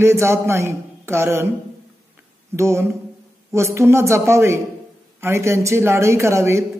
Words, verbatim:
जात नाही, कारण दोन वस्तूंना जपावे आणि त्यांचे लाडही करावेत